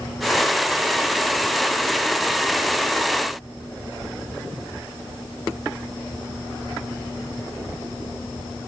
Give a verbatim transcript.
(no speech)